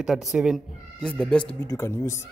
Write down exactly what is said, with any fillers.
thirty-seven. This is the best bit you can use.